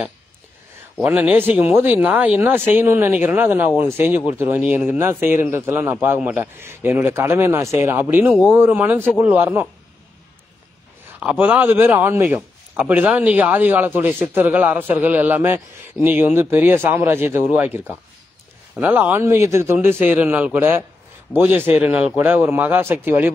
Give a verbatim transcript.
உன்னை நேசிக்கும் போது நான் என்ன செய்யணும்னு நினைக்கிறேன்னா அதை நான் உனக்கு செஞ்சு கொடுத்துருவேன். நீ எனக்கு என்ன செய்யறன்றதெல்லாம் நான் பார்க்க மாட்டேன், என்னுடைய கடமையை நான் செய்யறேன் அப்படின்னு ஒவ்வொரு மனசுக்குள் வரணும். அப்போதான் அது பேர் ஆன்மீகம். அப்படிதான் இன்னைக்கு ஆதி காலத்துடைய சித்தர்கள் அரசர்கள் எல்லாமே இன்னைக்கு வந்து பெரிய சாம்ராஜ்யத்தை உருவாக்கியிருக்கான். அதனால ஆன்மீகத்துக்கு தொண்டு செய்யறதுனால கூட, பூஜை செய்யறதுனால கூட, ஒரு மகாசக்தி வழி